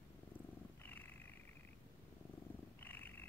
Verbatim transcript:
(no speech)